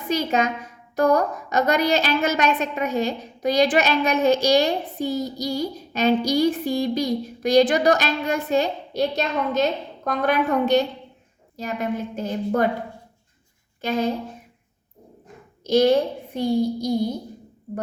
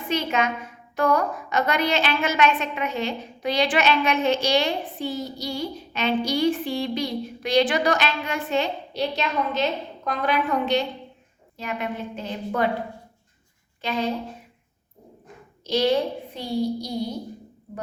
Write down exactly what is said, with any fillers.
सी का, तो अगर ये एंगल बाइसेक्टर है तो ये जो एंगल है ए सी E and E C B, तो ये जो दो एंगल्स है ये क्या होंगे, कॉन्ग्रुएंट होंगे। यहाँ पे हम लिखते हैं बट क्या है, ए सी ई